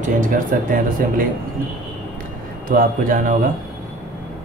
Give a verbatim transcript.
Change कर सकते हैं। तो सिंपली तो आपको जाना होगा